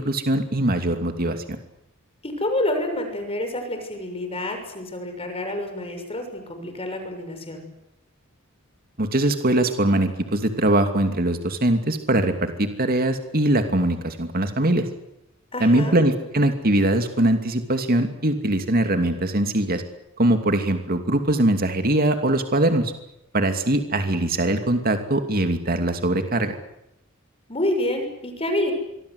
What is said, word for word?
inclusión y mayor motivación. ¿Y cómo logran mantener esa flexibilidad sin sobrecargar a los maestros ni complicar la coordinación? Muchas escuelas forman equipos de trabajo entre los docentes para repartir tareas y la comunicación con las familias. También Ajá. planifican actividades con anticipación y utilizan herramientas sencillas, como por ejemplo grupos de mensajería o los cuadernos, para así agilizar el contacto y evitar la sobrecarga. Muy bien. ¿Y qué habi-